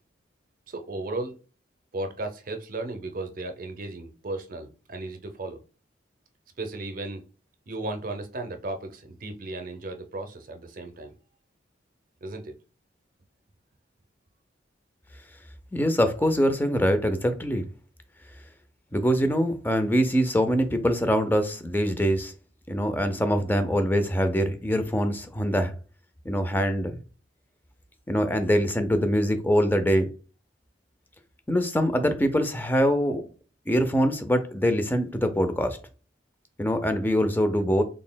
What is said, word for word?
So overall, podcast helps learning because they are engaging, personal, and easy to follow, especially when you want to understand the topics deeply and enjoy the process at the same time, isn't it? Yes, of course, you are saying right, exactly. Because, you know, and we see so many people around us these days, you know, and some of them always have their earphones on the, you know, hand, you know, and they listen to the music all the day. You know, some other people have earphones, but they listen to the podcast, you know, and we also do both.